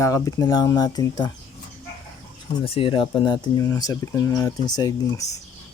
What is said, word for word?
Nakakabit na lang natin to. So, nasira pa natin yung sabit na natin sidings.